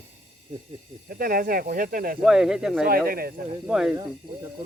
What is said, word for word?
เฮ็ดจังได๋แซ่ขอเฮ็ดจังได๋บ่เฮ็ดจังได๋บ่